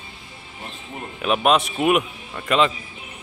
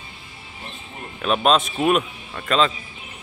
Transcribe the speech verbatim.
Bascula. Ela bascula. Aquela